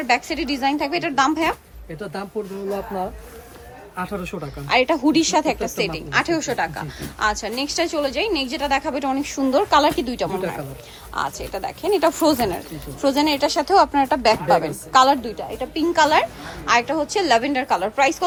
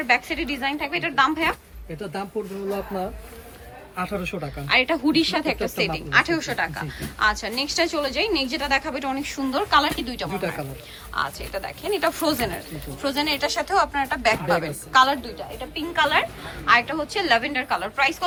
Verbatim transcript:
Back সাইডে design থাকবে। এটার দাম ভাইয়া? এটার দাম পড়বে হলো আপনার আঠারোশো টাকা। আর এটা হুডির সাথে একটা সেটিং আঠারোশো টাকা। আচ্ছা নেক্সটে চলে যাই। নেক্সট যেটা দেখাবো এটা অনেক সুন্দর, কালার কি দুইটা দুইটা কালার। আচ্ছা এটা দেখেন, এটা ফ্রোজেনের ফ্রোজেনের এটার সাথেও আপনারা একটা ব্যাক পাবেন, কালার দুইটা, এটা পিঙ্ক কালার আর এটা হচ্ছে ল্যাভেন্ডার কালার। প্রাইস